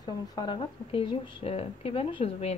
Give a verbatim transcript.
من الفراغات مكيجيوش مكيبانوش زوينين.